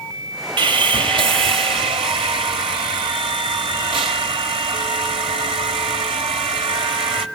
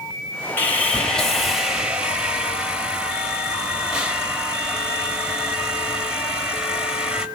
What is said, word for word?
(no speech)